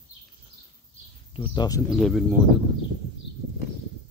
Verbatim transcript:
two thousand eleven model.